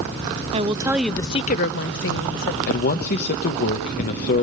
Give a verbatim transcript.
I will tell you the secret of my things. And once he set to work in a thorough